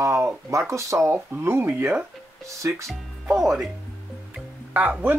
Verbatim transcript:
uh, Microsoft Lumia six forty. Uh, when